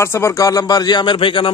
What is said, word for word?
WhatsApp और call number जी आमिर भाई का नंबर